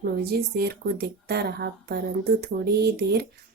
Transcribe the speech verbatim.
क्लोजी शेर को देखता रहा, परंतु थोड़ी ही देर